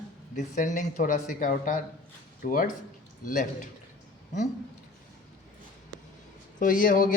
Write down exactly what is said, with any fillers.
Descending thoracic aorta towards left। हम्म तो ये हो गया